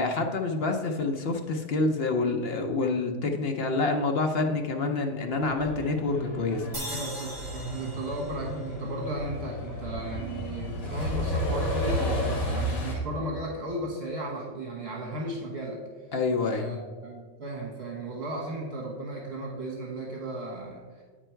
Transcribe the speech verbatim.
حتى مش بس في السوفت سكيلز والتكنيكال، لا الموضوع فادني كمان ان, إن انا عملت نتورك كويسه. انت برضه انت انت يعني مش بره مجالك قوي، بس هي على يعني على هامش مجالك. ايوه ايوه فاهم فاهم والله العظيم. انت ربنا يكرمك باذن الله كده